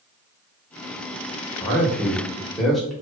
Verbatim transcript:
I think the best